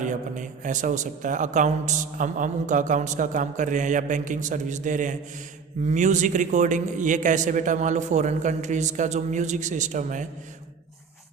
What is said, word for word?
अपने, ऐसा हो सकता है। अकाउंट्स, हम हम उनका अकाउंट्स का काम कर रहे हैं या बैंकिंग सर्विस दे रहे हैं। म्यूज़िक रिकॉर्डिंग, ये कैसे बेटा, मान लो फॉरेन कंट्रीज़ का जो म्यूज़िक सिस्टम है